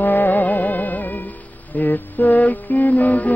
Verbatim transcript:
It's aching again.